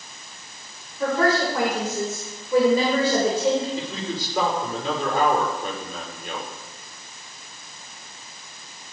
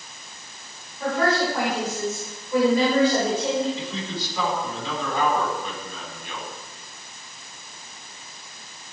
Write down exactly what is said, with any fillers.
Her first acquaintances were the members of the Tin... If we could stop them another hour, cried the man in yellow.